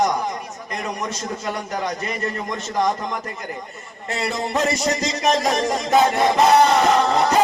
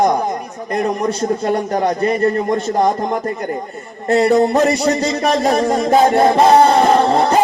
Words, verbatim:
एड़ो मुर्शिद कलंदर जे जे मुर्शिद हाथ माथे करे एड़ो मुर्शिद कलंदर